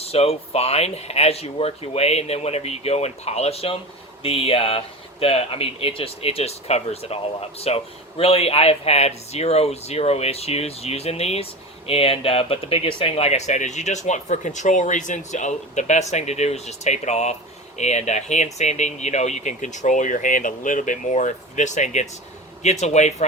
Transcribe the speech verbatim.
so fine as you work your way, and then whenever you go and polish them, the uh, the I mean it just it just covers it all up. So really, I have had zero zero issues using these. And uh, but the biggest thing, like I said, is you just want, for control reasons, uh, the best thing to do is just tape it off. And uh, hand sanding, you know, you can control your hand a little bit more if this thing gets gets away from